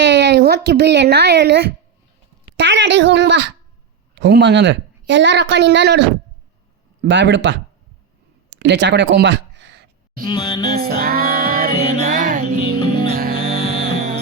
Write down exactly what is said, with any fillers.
ಹೋಗಿ ಬೀಳೆ ನಾ ಏನು ತಾನಡಿಗೆ ಹೋಗ್ ಬಾ ಹೋಗ್ ಬಾ ಹಂಗಂದ್ರೆ ಎಲ್ಲ ರೊಕ್ಕ ನಿಂದ ನೋಡು ಬಾ ಬಿಡಪ್ಪ ಇಲ್ಲೇ ಚಾ ಕೊಡಕ್ಕೆ ಹೋಗ್ ಬಾ ಮನಸಾರೆ